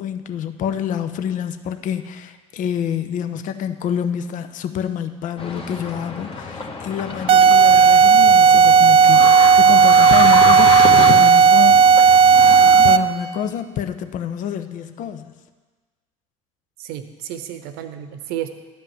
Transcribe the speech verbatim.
o incluso por el lado freelance, porque eh, digamos que acá en Colombia está súper mal pago lo que yo hago y la mayoría de la gente como que te contrata para una cosa, para una cosa, pero te ponemos a hacer diez cosas. Sí, sí, sí, totalmente. Sí, es